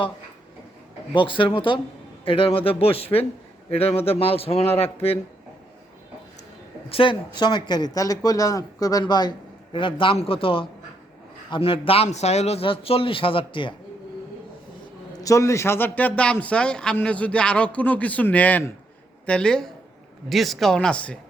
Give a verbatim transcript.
বক্সের মতন, এটার মধ্যে বসবেন, এটার মধ্যে মাল সামানা রাখবেন, বুঝছেন? চমৎকারী। তাহলে কইলেন কইবেন ভাই এটার দাম কত? আপনার দাম চাই হলো চল্লিশ হাজার টাকা, চল্লিশ হাজার টাকার দাম চাই। আপনি যদি আরও কোনো কিছু নেন তাহলে ডিসকাউন্ট আছে।